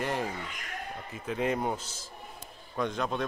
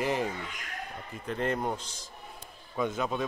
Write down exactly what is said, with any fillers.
Bien, aquí tenemos, cuando ya podemos